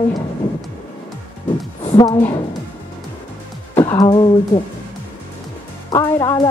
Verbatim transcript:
zwei, Pause. Einatmen.